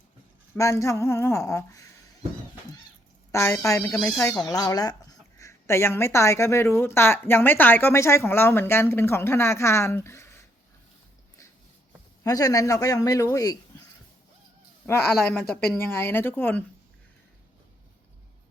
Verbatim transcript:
บ้านช่องห้องหอตายไปมันก็ไม่ใช่ของเราแล้วแต่ยังไม่ตายก็ไม่รู้ตายยังไม่ตายก็ไม่ใช่ของเราเหมือนกันเป็นของธนาคารเพราะฉะนั้นเราก็ยังไม่รู้อีกว่าอะไรมันจะเป็นยังไงนะทุกคน